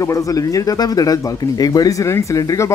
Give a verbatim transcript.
बड़ा सा living area था, विद अटैच्ड बालकनी, एक बड़ी सी रनिंग सिलेंड्रिकल